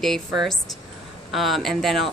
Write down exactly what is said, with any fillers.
day first, um, and then I'll